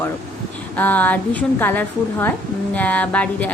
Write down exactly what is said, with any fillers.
করো। আর ভীষণ কালারফুল হয় বাড়ির